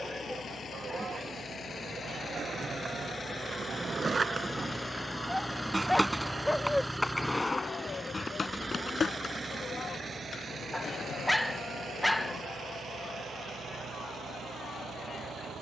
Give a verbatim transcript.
(no speech)